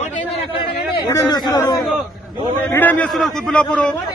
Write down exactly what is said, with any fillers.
medium చేస్తున్నారు medium చేస్తున్నారు కుత్బుల్లాపూర్